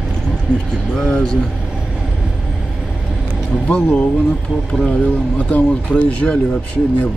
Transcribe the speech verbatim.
нефтебаза. Баловано по правилам. А там вот проезжали вообще не